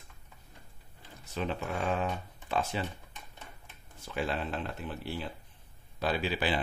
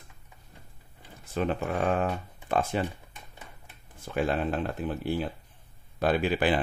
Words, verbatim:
So napaka taas yan. So kailangan lang natin mag-ingat para verify na